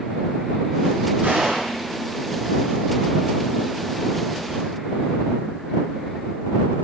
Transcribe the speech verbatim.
(no speech)